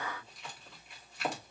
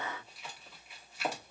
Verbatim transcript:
(no speech)